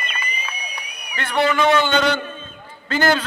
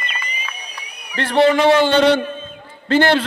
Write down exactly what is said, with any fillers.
Biz Bornovalıların bir nebze